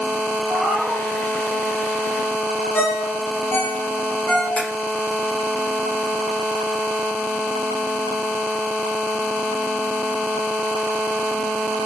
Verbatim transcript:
(no speech)